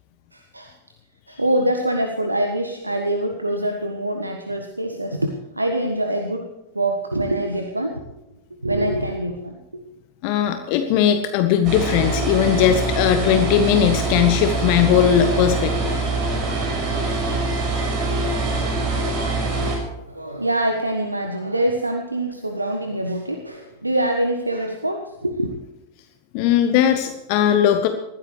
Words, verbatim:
Oh, that's wonderful. I wish I lived closer to more natural spaces. I do enjoy a good walk when I get one, when I can get one. Uh, it make a big difference. Even just uh, twenty minutes can shift my whole perspective. Yeah, I can imagine. There is something so grounding about it. Do you have any favorite spots? Mm, there's a local